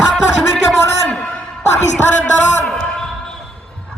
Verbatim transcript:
ছাত্র শিবিরকে বলেন পাকিস্তানের দালাল,